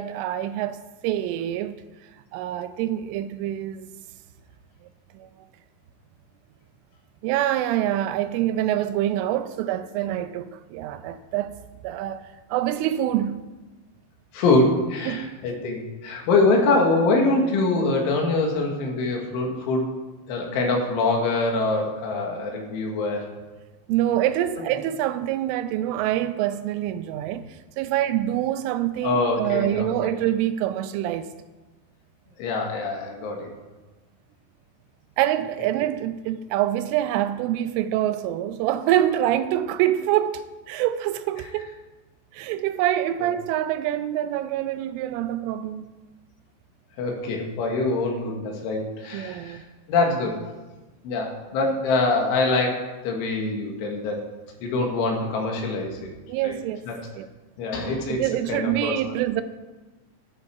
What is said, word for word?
I have saved. Uh, I think it was. I think. Yeah, yeah, yeah. I think when I was going out, so that's when I took. Yeah, that that's uh, obviously food. Food, I think. Why why can't, why don't you uh, turn yourself into a food food uh, kind of vlogger or uh, reviewer? No, it is it is something that you know I personally enjoy. So if I do something, Oh, uh, okay, you know, okay. it will be commercialized. Yeah, yeah, I got it. And it and it, it, it obviously have to be fit also. So I'm trying to quit food for some time. If I if I start again, then again it will be another problem. Okay, for your own goodness, right? Yeah. That's good. Yeah, but uh, I like the way you tell that you don't want to commercialize it, right? Yes, yes, That's yes. yeah, it's It, it's a it kind should of be personal. preserved.